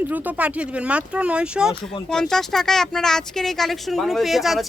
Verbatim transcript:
দ্রুত পাঠিয়ে দিবেন মাত্র নয়শো পঞ্চাশ টাকায় আপনারা আজকের এই কালেকশনগুলো পেয়ে যাচ্ছেন।